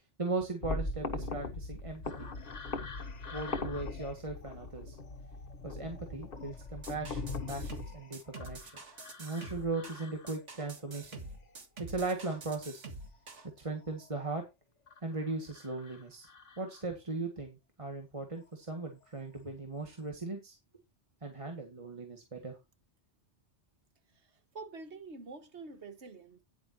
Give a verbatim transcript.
The most important step is practicing empathy, both towards yourself and others. Because empathy builds compassion, passions, and deeper connection. Emotional growth isn't a quick transformation, it's a lifelong process that strengthens the heart and reduces loneliness. What steps do you think are important for someone trying to build emotional resilience and handle loneliness better? For building emotional resilience,